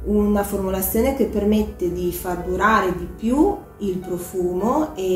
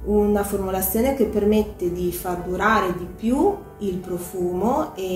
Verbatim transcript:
una formulazione che permette di far durare di più il profumo e